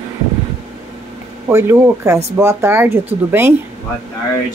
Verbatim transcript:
Oi, Lucas. Boa tarde, tudo bem? Boa tarde.